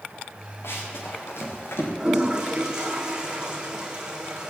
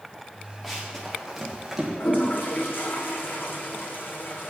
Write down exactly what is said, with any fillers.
(no speech)